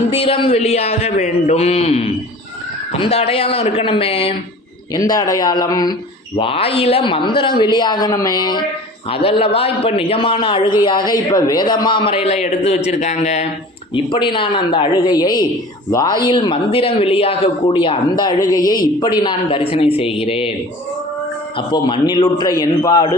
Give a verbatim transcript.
மந்திரம் வெளியாக வேண்டும். அந்த அடையாளம் இருக்கணுமே. எந்த அடையாளம்? வாயில மந்திரம் வெளியாகணுமே. அதல்லவா இப்போ நிஜமான அழுகையாக இப்போ வேதமாமரையில் எடுத்து வச்சிருக்காங்க. இப்படி நான் அந்த அழுகையை, வாயில் மந்திரம் வெளியாகக்கூடிய அந்த அழுகையை இப்படி நான் தரிசனம் செய்கிறேன். அப்போ மண்ணிலுற்ற என்பாடு